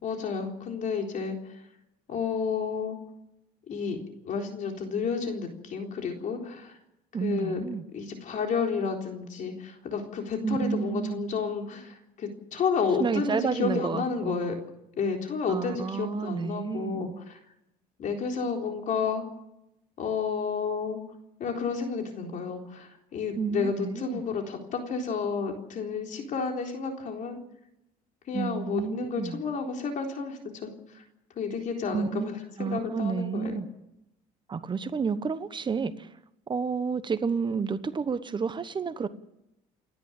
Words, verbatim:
맞아요. 근데 이제 어 이 말씀드렸던 느려진 느낌 그리고 그 네. 이제 발열이라든지 그러니까 그 배터리도 뭔가 음. 점점 그 처음에 수명이 어땠는지 짧아지는 기억이 것 안 나는 같고. 거예요. 예. 처음에 어땠는지 기억도 아 안 네. 나고 네 그래서 뭔가 어 약간 그런 생각이 드는 거예요. 이 내가 음 네. 노트북으로 답답해서 드는 시간을 생각하면 그냥 뭐 있는 걸 음. 처분하고 새 걸 사면 더 더 이득이지 않을까 막 음. 이런 아 생각을 또 하는 거예요. 네. 아 그러시군요. 그럼 혹시 어 지금 노트북으로 주로 하시는 그런